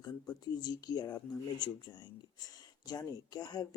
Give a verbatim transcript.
गणपति जी की आराधना में जुट जाएंगे। जानिए क्या है